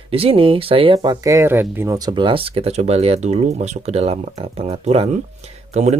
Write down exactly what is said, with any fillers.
Di sini saya pakai Redmi Note sebelas. Kita coba lihat dulu, masuk ke dalam uh, pengaturan. Kemudian